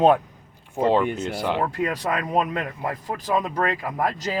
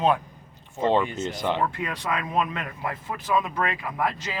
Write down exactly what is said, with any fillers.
What? Four, Four P S I. Four P S I in one minute. My foot's on the brake. I'm not jamming.